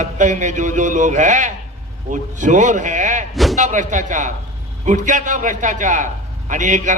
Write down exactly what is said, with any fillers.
सत्ता में जो जो लोग हैं वो चोर है, भ्रष्टाचार, गुटख्याचा भ्रष्टाचार आणि